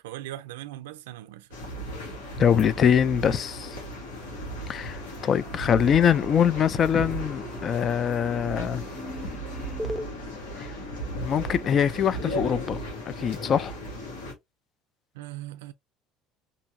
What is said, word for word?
فقول لي واحدة منهم بس أنا موافق. دولتين بس. طيب خلينا نقول مثلا آه ممكن هي في واحدة في أوروبا أكيد صح؟ آه، آه،